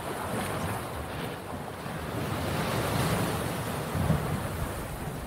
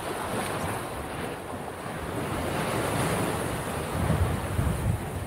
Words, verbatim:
(no speech)